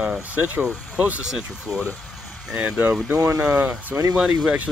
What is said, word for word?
uh, central, close to Central Florida, and uh, we're doing. Uh, so anybody who actually